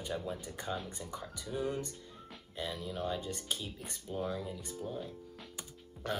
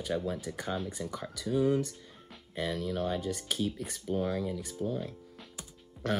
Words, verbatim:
I went to comics and cartoons, and, you know, I just keep exploring and exploring. Uh,